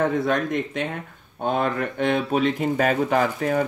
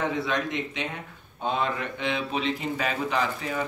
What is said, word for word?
result देखते हैं और पॉलीथीन बैग उतारते हैं और